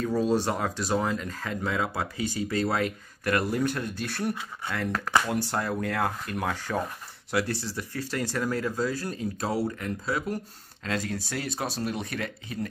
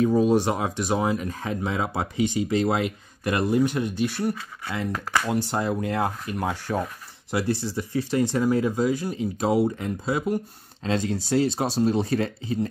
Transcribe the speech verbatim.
rulers that I've designed and had made up by P C B Way that are limited edition and on sale now in my shop. So this is the fifteen centimeter version in gold and purple, and as you can see, it's got some little hidden